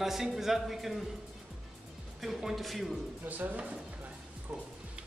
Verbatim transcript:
I think with that we can pinpoint a few of them. No seven? Okay, cool.